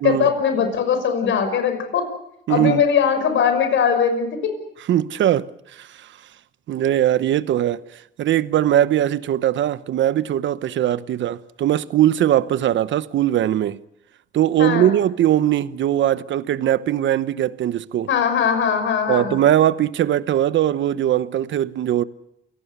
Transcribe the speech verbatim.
कसम अपने बच्चों को समझा के रखो। अभी हम्म। मेरी आंख बाहर निकाल देनी थी। अच्छा। अरे यार ये तो है। अरे एक बार मैं भी ऐसे ही छोटा था, तो मैं भी छोटा होता शरारती था। तो मैं स्कूल से वापस आ रहा था स्कूल वैन में। तो ओमनी नहीं हाँ होती, ओमनी जो आजकल किडनैपिंग वैन भी कहते हैं जिसको। हाँ हाँ हाँ हाँ हाँ हाँ तो हाँ। मैं वहाँ पीछे बैठा हुआ था, और वो जो अंकल थे जो